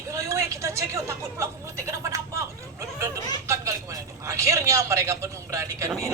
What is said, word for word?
Ngayon kita cek yuk, takut pulang mulutnya kenapa-napa. Deg-degan kali kemana. Akhirnya mereka pun memberanikan diri.